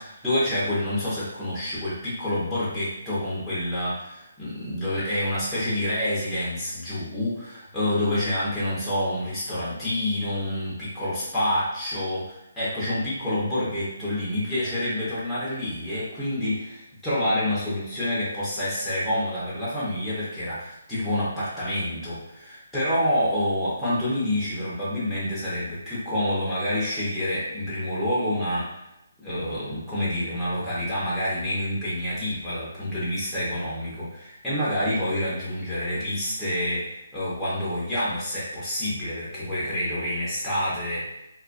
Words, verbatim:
Dove c'è quel non so se conosci quel piccolo borghetto con quel, mhmm, dove è una specie di residence giù, uhm, dove c'è anche, non so, un ristorantino, un piccolo spaccio. Ecco, c'è un piccolo borghetto lì, mi piacerebbe tornare lì e quindi trovare una soluzione che possa essere comoda per la famiglia, perché era tipo un appartamento. Però, oh, a quanto mi dici, probabilmente sarebbe più comodo magari scegliere in primo luogo una eh, come dire, una località magari meno impegnativa dal punto di vista economico e magari poi raggiungere le piste eh, quando vogliamo, se è possibile, perché poi credo che in estate